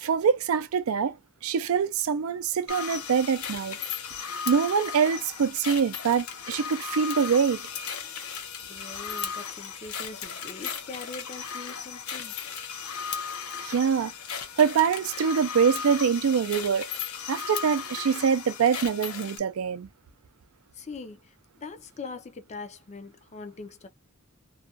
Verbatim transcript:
For weeks after that, she felt someone sit on her bed at night. No one else could see it, but she could feel the weight. Wow, that sensation is way scarier than seeing something. Yeah, her parents threw the bracelet into a river. After that, she said the bed never moved again. See, that's classic attachment haunting stuff.